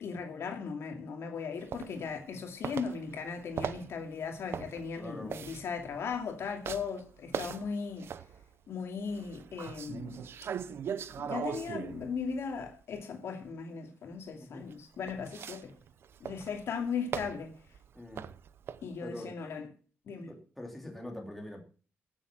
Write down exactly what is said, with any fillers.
irregular, no me, no me voy a ir porque ya, eso sí, en Dominicana tenían estabilidad, ¿sabes? Ya tenían claro. visa de trabajo, tal, todo, estaba muy, muy... Eh, ya tenía mi vida hecha, pues, imagínense, fueron seis años, bueno, casi siete, esa estaba muy estable, mm. y yo pero, decía, no, la... Dime. Pero sí se te nota, porque mira,